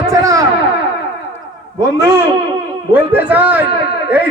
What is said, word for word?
বন্ধু বলতে চাই এই